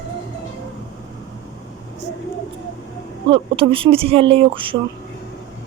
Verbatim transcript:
Otobüsün bir tekerleği yok şu an.